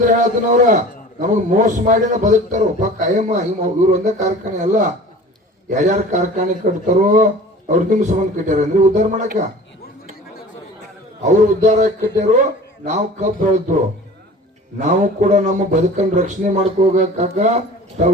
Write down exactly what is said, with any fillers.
ಹೇಳ್ತಾನವ್ರ ನಮಗ್ ಮೋಸ ಮಾಡಿನ ಬದುಕ್ತಾರೋ ಪಕ್ಕ ಅಯ್ಯಮ್ಮ ಇವ್ರು ಒಂದೇ ಕಾರ್ಖಾನೆ ಅಲ್ಲ, ಯಾರ್ಯಾರ ಕಾರ್ಖಾನೆ ಕಟ್ತಾರೋ ಅವ್ರ ನಿಮ್ ಸಂಬಂಧ ಕಟ್ಯಾರ ಅಂದ್ರೆ ಉದ್ಧಾರ ಮಾಡಕ. ಅವ್ರು ಉದ್ಧಾರ ಕಟ್ಯಾರೋ, ನಾವು ಕಬ್ಬು ಬೆಳೆದ್ರು, ನಾವು ಕೂಡ ನಮ್ಮ ಬದುಕನ್ನು ರಕ್ಷಣೆ ಮಾಡ್ಕೋಬೇಕಾಗ